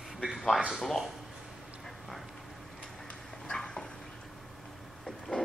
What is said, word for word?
the compliance with the law.